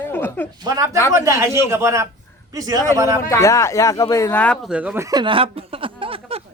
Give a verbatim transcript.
บ่นับจักคนจะอาชีพกับบ่นับพี่เสือกับบ่นับ ย่าย่าก็ไม่นับเสือก็ไม่นับ